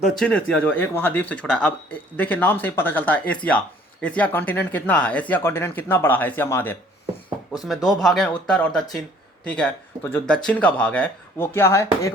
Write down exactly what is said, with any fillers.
दक्षिण एशिया जो एक महाद्वीप से छोटा है। अब देखिए नाम से ही पता चलता है एशिया, एशिया कॉन्टिनेंट कितना है, एशिया कॉन्टिनेंट कितना बड़ा है, एशिया महाद्वीप, उसमें दो भाग हैं उत्तर और दक्षिण, ठीक है। तो जो दक्षिण का भाग है वो क्या है, एक